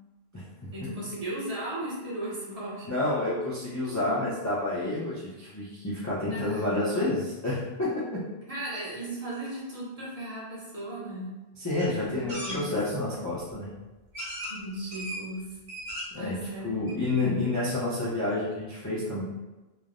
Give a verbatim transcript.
E tu conseguiu usar ou expirou esse voucher? Não, eu consegui usar, mas dava erro, eu tive que, que ficar tentando várias vezes. Cara, eles fazem de tudo pra ferrar a pessoa, né? Sim, ele já tem muito processo nas costas, né? Ridículos. É, Ai, tipo, sério. e, ne- e nessa nossa viagem que a gente fez também.